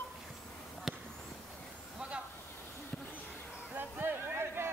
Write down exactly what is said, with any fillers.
Uwaga! Plecy!